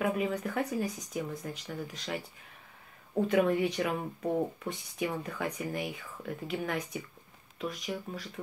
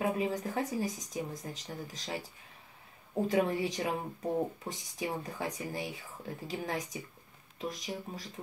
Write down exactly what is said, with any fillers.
проблемы с дыхательной системой, значит, надо дышать утром и вечером по, по системам дыхательной. Это гимнастик. Тоже человек может